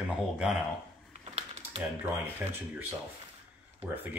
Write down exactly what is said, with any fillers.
the whole gun out and drawing attention to yourself. Where if the